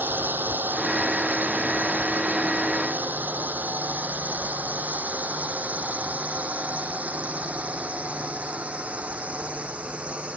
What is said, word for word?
(no speech)